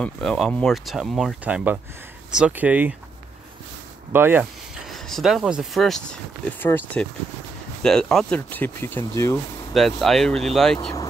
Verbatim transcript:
uh, more time, more time, but it's okay. But yeah, so that was the first, the first tip. The other tip you can do that I really like